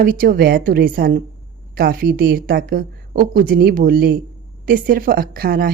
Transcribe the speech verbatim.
ਵਿੱਚੋਂ ਵਹਿ ਤੁਰੇ ਸਨ। ਕਾਫੀ ਦੇਰ ਤੱਕ ਉਹ ਕੁਝ ਨਹੀਂ ਬੋਲੇ ਤੇ ਸਿਰਫ ਅੱਖਾਂ ਰਾਹੀਂ